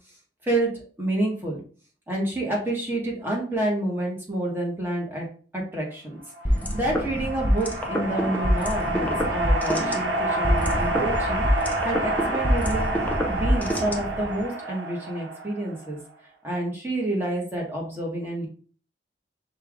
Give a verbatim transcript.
felt meaningful, and she appreciated unplanned moments more than planned at- attractions. That reading a book in the mountains or watching fishermen in Kochi had explained been some of the most enriching experiences, and she realized that observing and